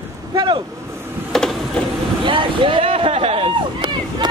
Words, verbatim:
Pedal! Yes! Yes!